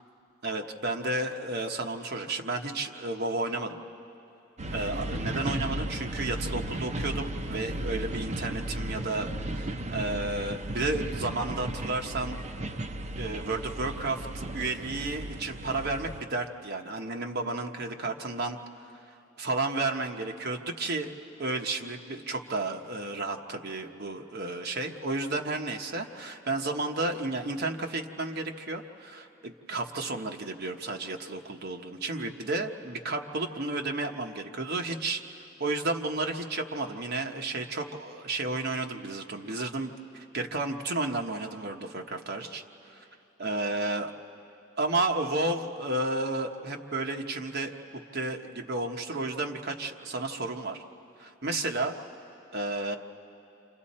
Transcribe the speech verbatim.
Evet, ben de e, sana onu soracaktım. Şimdi ben hiç e, WoW oynamadım. E, neden oynamadım? Çünkü yatılı okulda okuyordum ve öyle bir internetim ya da e, bir de zamanında hatırlarsan e, World of Warcraft üyeliği için para vermek bir dertti yani. Annenin babanın kredi kartından falan vermen gerekiyordu ki öyle, şimdi çok daha e, rahat tabii bu e, şey. O yüzden her neyse ben zamanda in- yani internet kafeye gitmem gerekiyor. E, Hafta sonları gidebiliyorum sadece yatılı okulda olduğum için. Bir bir de bir kart bulup bunu ödeme yapmam gerekiyordu. Hiç, o yüzden bunları hiç yapamadım. Yine şey, çok şey oyun oynadım Blizzard'ın. Blizzard'ın geri kalan bütün oyunlarını oynadım World of Warcraft hariç. Ee, Ama WoW e, hep böyle içimde ukde gibi olmuştur. O yüzden birkaç sana sorum var. Mesela e,